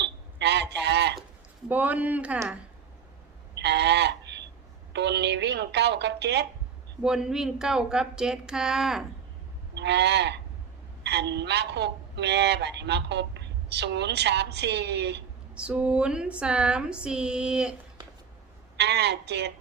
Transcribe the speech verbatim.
จ้าจ้าบนค่ะค่ะบนนี่วิ่งเก้ากับเจ็ดบนวิ่งเก้ากับเจ็ดค่ะอ่าหันมาครบแม่บัดนี้มาครบศูนย์สามสี่ศูนย์สามสี่ห้าเจ็ด